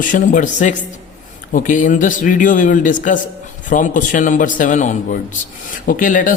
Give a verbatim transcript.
Question number six. Okay, in this video we will discuss from question number seven onwards. Okay, let us